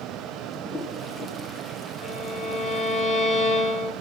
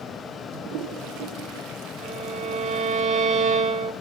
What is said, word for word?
(no speech)